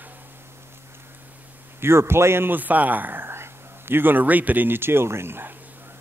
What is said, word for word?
You're playing with fire. You're going to reap it in your children.